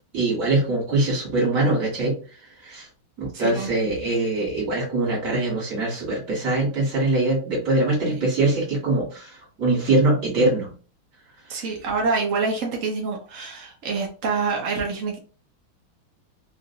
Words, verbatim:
Y igual es como un juicio súper humano, ¿cachai? Sí, Entonces, po. eh, igual es como una carga emocional súper pesada y pensar en la idea después de la muerte, en especial si es que es como un infierno eterno. Sí, ahora igual hay gente que dice como, eh, está, hay religiones